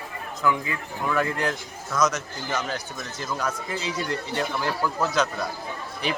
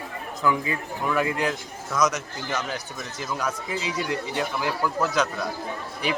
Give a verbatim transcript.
সঙ্গীত অনুরাগীদের সহায়তার জন্য আমরা আসতে পেরেছি এবং আজকে এই যে এই যে আমাদের পদযাত্রা, এই